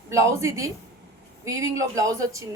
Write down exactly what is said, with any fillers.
Blouse ఇది వీవింగ్లో blouse వచ్చింది.